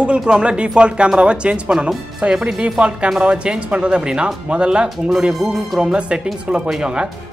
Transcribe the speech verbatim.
Google Chrome la default camera change பண்ணனும். So எப்படி default camera change பண்றது அப்படினா முதல்ல உங்களுடைய Google Chrome la settings குள்ள போய்க்கோங்க.